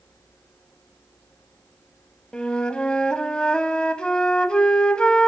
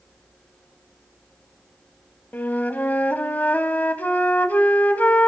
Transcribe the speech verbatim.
(no speech)